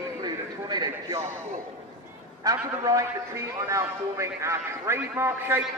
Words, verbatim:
Blue, the Tornado Jar four. Out to the right, the team are now forming our trademark shape.